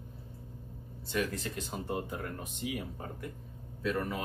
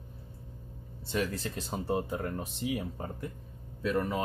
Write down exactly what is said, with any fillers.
Se dice que son todoterrenos, sí, en parte, pero no